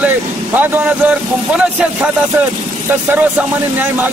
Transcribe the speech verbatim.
हा दोन हजार एकोणपन्नास खात असत तर सर्वसामान्य न्याय माग